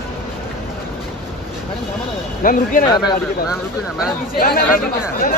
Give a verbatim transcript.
Ma'am रुकिए ना, ma'am रुकिए ना, मैम रुकिए ना।